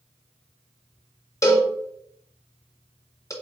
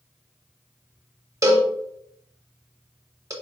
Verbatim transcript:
(no speech)